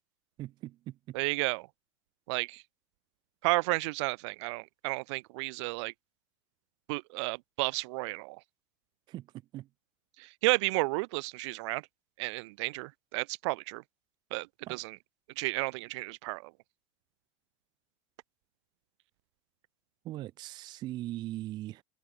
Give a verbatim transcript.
There you go. Like, power friendship's not a thing. I don't. I don't think Riza like bu uh, buffs Roy at all. He might be more ruthless when she's around and in danger. That's probably true, but it doesn't change. I don't think it changes power level. Let's see.